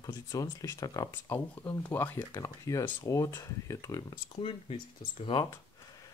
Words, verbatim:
Positionslichter gab es auch irgendwo. Ach hier, genau. Hier ist rot, hier drüben ist grün, wie sich das gehört.